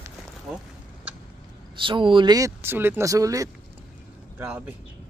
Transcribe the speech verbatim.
Oh. Sulit, sulit na sulit. Grabe.